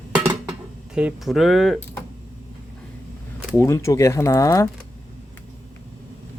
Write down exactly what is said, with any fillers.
테이프를 오른쪽에 하나,